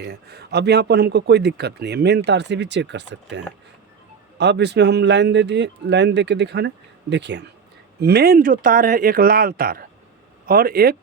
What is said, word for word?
हैं। अब यहाँ पर हमको कोई दिक्कत नहीं है, मेन तार से भी चेक कर सकते हैं। अब इसमें हम लाइन दे दिए, लाइन दे के दिखा रहे, देखिए मेन जो तार है एक लाल तार और एक